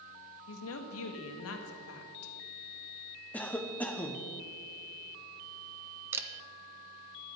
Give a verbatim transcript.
He's no beauty, and that's a fact.